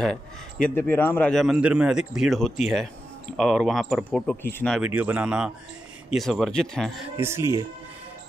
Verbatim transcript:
है। यद्यपि राम राजा मंदिर में अधिक भीड़ होती है और वहाँ पर फ़ोटो खींचना, वीडियो बनाना ये सब वर्जित हैं, इसलिए